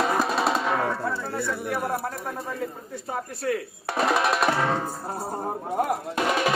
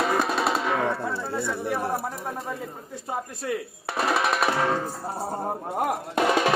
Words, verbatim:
ಅವರ ಮನೆತನದಲ್ಲಿ ಪ್ರತಿಷ್ಠಾಪಿಸಿ